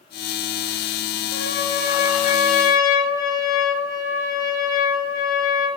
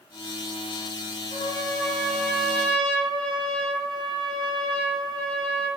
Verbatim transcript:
(no speech)